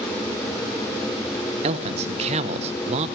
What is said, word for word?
Elephants and camels love